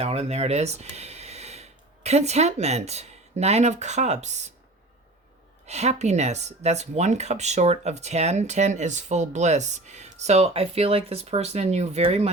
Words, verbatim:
down, and there it is. Contentment, Nine of Cups. Happiness, that's one cup short of ten. ten is full bliss. So I feel like this person and you very much